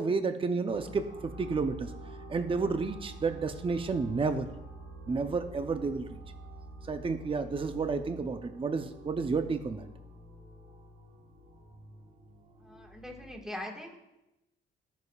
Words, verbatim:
way that can, you know, skip fifty kilometers, and they would reach that destination. Never, never ever they will reach. So I think, yeah, this is what I think about it. What is what is your take on that? Uh, definitely, I think